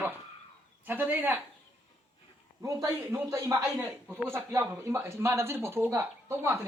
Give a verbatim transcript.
Saturday nung tay nung tay ima ay na puto sa piyaw ima imanam sila puto ga to ma